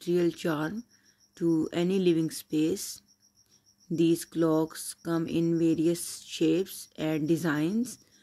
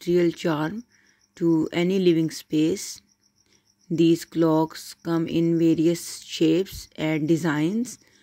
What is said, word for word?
real charm to any living space. These clocks come in various shapes and designs,